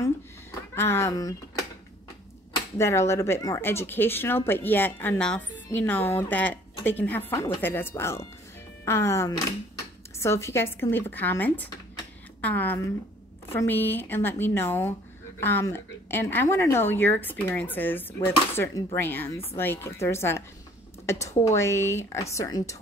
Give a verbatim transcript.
um, that are a little bit more educational, but yet enough, you know, that they can have fun with it as well. Um, so if you guys can leave a comment um, for me and let me know. Um, and I want to know your experiences with certain brands, like if there's a, a toy, a certain toy